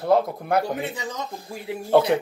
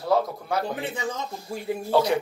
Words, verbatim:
ทะเลาะกับคุณมากผมไม่ได้ทะเลาะผมคุยอย่างนี้โอเค